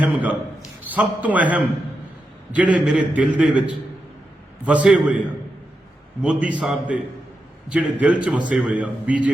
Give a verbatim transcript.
ਅਹਿਮ ਗੱਲ, ਸਭ ਤੋਂ ਅਹਿਮ ਜਿਹੜੇ ਮੇਰੇ ਦਿਲ ਦੇ ਵਿੱਚ ਵਸੇ ਹੋਏ ਆ, ਮੋਦੀ ਸਾਹਿਬ ਦੇ ਜਿਹੜੇ ਦਿਲ 'ਚ ਵਸੇ ਹੋਏ ਆ, ਬੀਜੇਪੀ